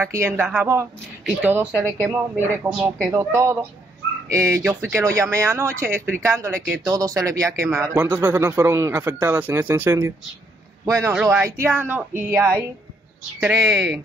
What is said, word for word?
Aquí en Dajabón y todo se le quemó, mire cómo quedó todo. Eh, yo fui que lo llamé anoche explicándole que todo se le había quemado. ¿Cuántas personas fueron afectadas en este incendio? Bueno, los haitianos y hay tres,